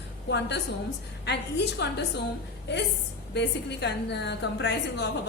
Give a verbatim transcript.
quantosomes, and each quantosome is basically con- uh, comprising of about